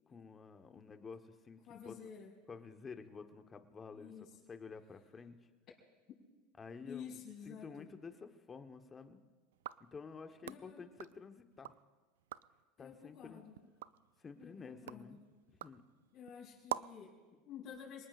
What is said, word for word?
com a, um negócio assim que com a, bota, com a viseira que bota no cavalo, ele só consegue olhar pra frente. Aí eu Isso, sinto exato. muito dessa forma, sabe? Então eu acho que é importante você transitar. Tá eu sempre, sempre eu nessa, concordo. né? Eu acho que toda vez que